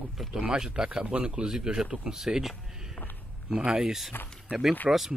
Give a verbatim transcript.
para tomar, já está acabando, inclusive eu já estou com sede, mas é bem próximo